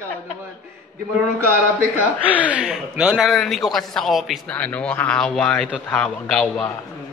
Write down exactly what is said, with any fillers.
Hindi marunong ka-Arabic ha? No, narinig ko kasi sa office na ano, hawa, ito't hawa, gawa.